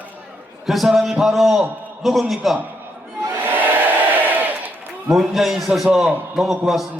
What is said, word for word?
그 사람이 바로 누굽니까? 문제 있어서 너무 고맙습니다.